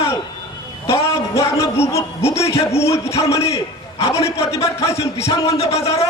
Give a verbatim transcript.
तब वागनो बुबुई खे बुई बुथार माने आबनि प्रतिबाद खाइसिम बिसांगन्ज बाजाराव